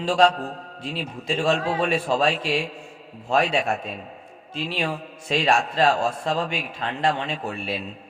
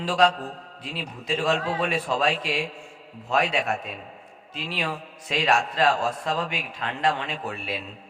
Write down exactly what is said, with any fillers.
আনন্দ কাকু, যিনি ভূতের গল্প বলে সবাইকে ভয় দেখাতেন, তিনিও সেই রাতটা অস্বাভাবিক ঠান্ডা মনে করলেন।